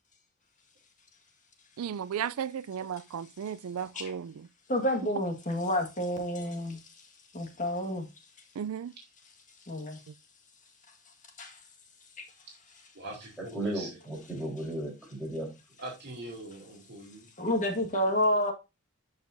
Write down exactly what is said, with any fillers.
Mi mọ̀ bóyá friendship yẹn máa continue tí n bá kúrò níbí. tó fẹ́ bó mi tì ní máa fi mister Omi. Ẹkúlé o, mo fi gbogbo ilé rẹ̀ kò dé bí a. Akínyẹ o, ọkọ olú. Mo jẹ́ ti sọ̀rọ̀.